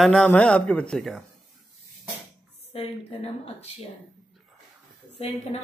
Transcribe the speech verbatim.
क्या नाम है आपके बच्चे का? सर इनका नाम अक्षय है। सर इनका नाम